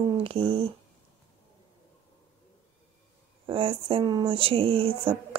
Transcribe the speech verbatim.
वैसे मुझे ये सब